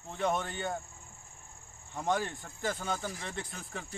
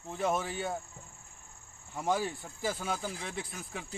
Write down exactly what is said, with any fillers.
पूजा हो रही है। हमारी सत्य सनातन वैदिक संस्कृति